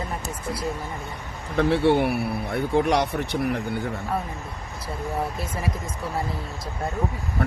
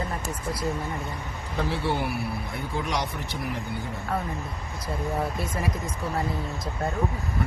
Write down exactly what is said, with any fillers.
నాకు తీసుకొచ్చి ఏమని అడిగాను. అంటే మీకు ఐదు కోట్ల ఆఫర్ ఇచ్చిన నిజమే? అవునండి, ఇచ్చారు. కేసు వెనక్కి తీసుకోమని చెప్పారు.